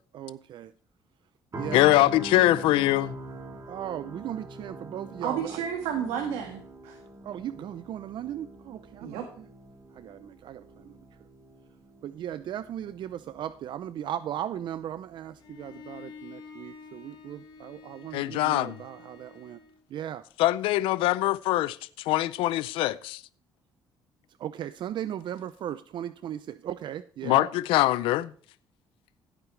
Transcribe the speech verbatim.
Okay. Yeah. Gary, I'll be cheering for you. Oh, we're going to be cheering for both of y'all. I'll be cheering from London. Oh, you go. You going to London? Oh, okay. I yep. I got to make, I got to plan another trip. But yeah, definitely give us an update. I'm going to be, well, I'll remember. I'm going to ask you guys about it the next week. So we, we'll, I, I want to hey, John, about how that went. Yeah. Sunday, November first, twenty twenty-six. Okay, Sunday, November first, twenty twenty-six. Okay. Yeah. Mark your calendar.